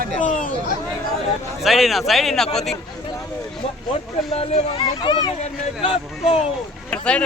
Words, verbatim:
side side కొద్ది side